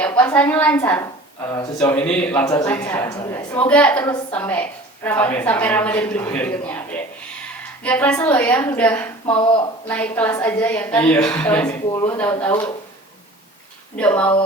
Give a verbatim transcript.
Puasanya lancar? Uh, sejauh ini lancar sih. Lancar. lancar. Semoga terus sampai Ramadan sampai Ramadan berikutnya. Oke. Gak kerasa loh ya, udah mau naik kelas aja ya kan? Iya. Kelas sepuluh tahu-tahu udah mau